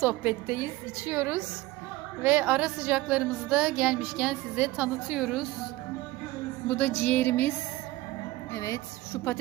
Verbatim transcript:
Sohbetteyiz, içiyoruz ve ara sıcaklarımızı da gelmişken size tanıtıyoruz. Bu da ciğerimiz. Evet, şu patates